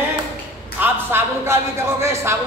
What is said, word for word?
आप साबुन का भी करोगे, साबुन